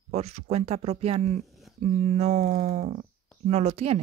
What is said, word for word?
por su cuenta propia no, no lo tiene.